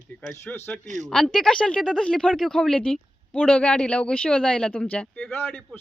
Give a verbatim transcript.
काय शो साठी आणि ती कशाला तिथं तसली फडकी खोवली ती पुढं गाडीला उग शो जायला तुमच्या ते गाडी